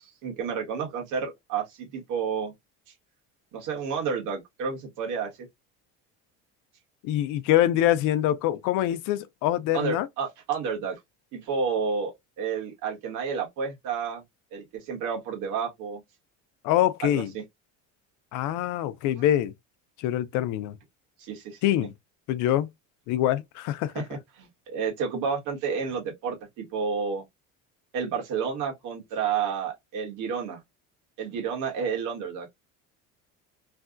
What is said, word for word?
sin que me reconozcan, ser así tipo, no sé, un underdog, creo que se podría decir. ¿Y, y qué vendría siendo? ¿Cómo, cómo dijiste? Under, uh, underdog, tipo el al que nadie le apuesta, el que siempre va por debajo. Ok. Ah, ok, ve, chévere el término. Sí, sí, sí. Sí, sí. Pues yo, igual. eh, se ocupa bastante en los deportes, tipo el Barcelona contra el Girona. El Girona es el underdog.